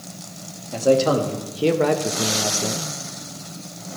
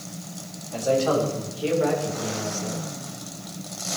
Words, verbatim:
As I tell you, he arrived with me last night.